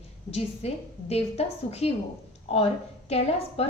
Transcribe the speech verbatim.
जिससे देवता सुखी हो और कैलाश पर